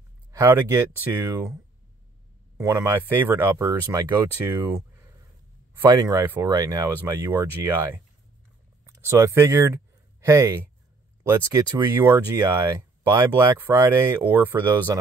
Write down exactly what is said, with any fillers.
how to get to one of my favorite uppers, my go-to fighting rifle right now is my U R G I. So I figured, hey, let's get to a U R G I by Black Friday, or for those on